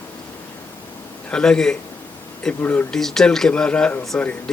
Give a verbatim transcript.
అలాగే ఇప్పుడు digital camera sorry